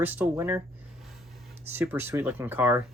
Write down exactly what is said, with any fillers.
Crystal winner. Super sweet looking car.